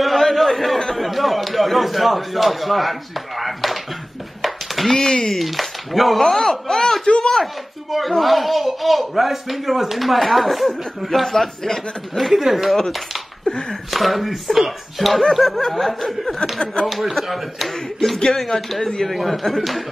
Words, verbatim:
No, no, no, no, no, no, stop, stop, stop. Jeez. Yo, oh, oh, two more. Oh, two more. Oh, oh, oh. Ryan's finger was in my ass. Yo, stop saying that. Look at this. Gross. Charlie sucks. Charlie, one more shot at Charlie. He's giving on, Charlie's giving on.